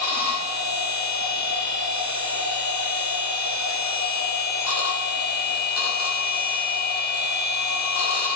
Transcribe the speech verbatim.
(no speech)